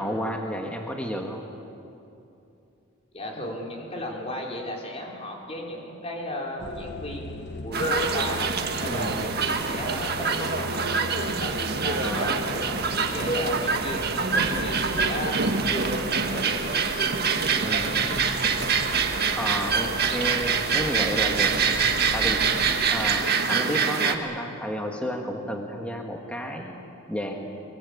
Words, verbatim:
Ồ, qua như vậy em có đi dự không? Dạ thường những cái lần quay vậy là sẽ họp với những cái ờ, diễn viên buổi tối đó, nên là mình sẽ tập trung vào những cái diễn viên tại vì thường là những cái ờ, diễn viên những cái diễn viên sẽ chưa được chuẩn bị. Ờ, ok, nếu như vậy là được. Tại vì ờ, anh biết có nói không ta? Tại vì hồi xưa anh cũng từng tham gia một cái dàn